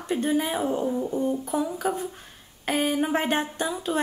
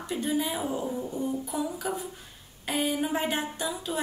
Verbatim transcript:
rápido, né? O, o, o côncavo é, não vai dar tanto